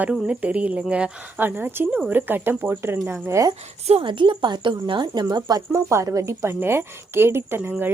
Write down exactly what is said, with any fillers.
யாரும்னு தெரியலைங்க. ஆனால் சின்ன ஒரு கட்டம் போட்டிருந்தாங்க. ஸோ அதில் பார்த்தோன்னா நம்ம பத்மா பார்வதி பண்ண கேடித்தனங்கள்